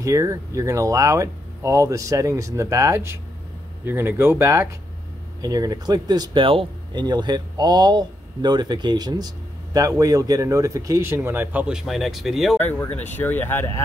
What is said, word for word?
Here, you're going to allow it all the settings in the badge. You're going to go back and you're going to click this bell and you'll hit all notifications. That way you'll get a notification when I publish my next video. All right, we're going to show you how to add